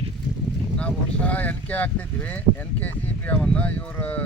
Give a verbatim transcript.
ನಾವು ವರ್ಷ N K ಹಾಕ್ತಿದ್ವಿ. N K G P ಅವನ್ನು ಇವರು